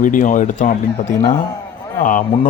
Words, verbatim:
video எடுத்தோம் அப்படின்னு பார்த்திங்கன்னா முன்னூறு